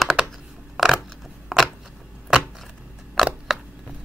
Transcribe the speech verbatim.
(no speech)